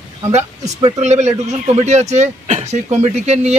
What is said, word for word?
আমরা inspector level education committee আছে, সেই কমিটিকে নিয়ে